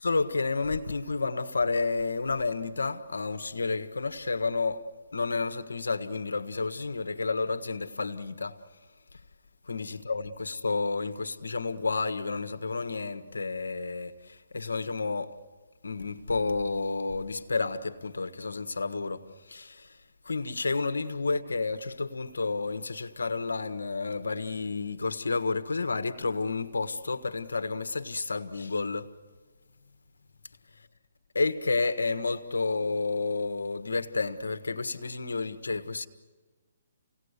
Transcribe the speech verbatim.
Solo che nel momento in cui vanno a fare una vendita a un signore che conoscevano, non erano stati avvisati, quindi lo avvisa questo signore che la loro azienda è fallita. Quindi si trovano in questo, in questo, diciamo, guaio che non ne sapevano niente e, e sono, diciamo, un po' disperati appunto perché sono senza lavoro. Quindi c'è uno dei due che a un certo punto inizia a cercare online eh, vari corsi di lavoro e cose varie e trova un posto per entrare come stagista a Google. E il che è molto divertente perché questi due signori, cioè questi,